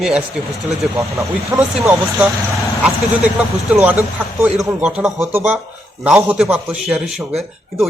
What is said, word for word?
আজকে হোস্টেলের যে ঘটনা ওইখানেও সেম অবস্থা। আজকে যদি একটা হোস্টেল ওয়ার্ডেন থাকতো এরকম ঘটনা হতো বা নাও হতে পারতো শেয়ারের সঙ্গে, কিন্তু